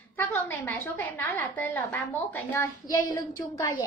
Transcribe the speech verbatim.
Thắt lưng này mã số các em nói là T L ba mốt cả nhà ơi. Dây lưng chung co giãn